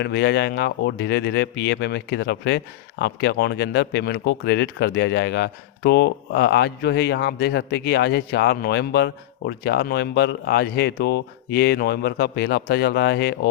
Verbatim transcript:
भेजा जाएगा और धीरे धीरे पीएफएमएस की तरफ से आपके अकाउंट के अंदर पेमेंट को क्रेडिट कर दिया जाएगा। तो आज जो है यहाँ आप देख सकते हैं कि आज है चार नवंबर और चार नवंबर आज है, तो ये नवंबर का पहला हफ्ता चल रहा है और